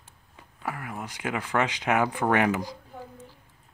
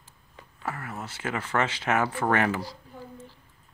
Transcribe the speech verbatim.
Alright, let's get a fresh tab for random.